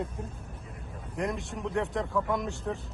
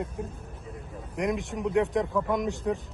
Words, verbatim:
Benim için bu defter kapanmıştır.